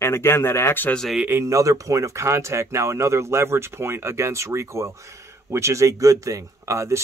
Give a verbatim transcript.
And again, that acts as a, another point of contact, now another leverage point against recoil, which is a good thing. Uh, this